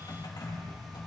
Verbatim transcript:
(no speech)